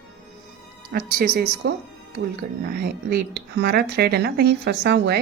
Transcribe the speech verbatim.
अच्छे से इसको पुल करना है। वेट, हमारा थ्रेड है ना कहीं फंसा हुआ है,